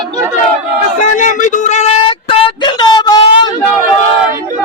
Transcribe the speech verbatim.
ਕਿਸਾਨਾਂ ਮਜ਼ਦੂਰਾਂ ਦਾ